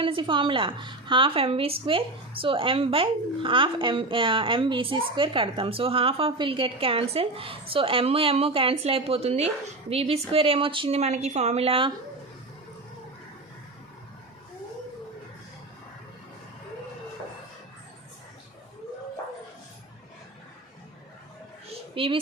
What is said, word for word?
is the formula half mv square. So m by half m uh, mvc square kadtam. So half of will get cancelled. So m m cancel అయిపోతుంది. vb square ఏమొచ్చింది మనకి formula vb